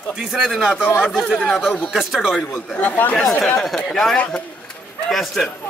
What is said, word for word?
तीसरे दिन आता हूँ और दूसरे दिन आता हूँ वो कस्टर्ड ऑयल बोलता है। क्या है? कैस्टर।